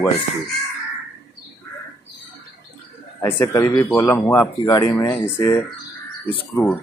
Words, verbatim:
हुआ इसकी। ऐसे कभी भी प्रॉब्लम हुआ आपकी गाड़ी में, इसे स्क्रू